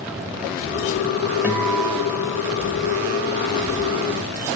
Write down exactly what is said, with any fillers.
(no speech)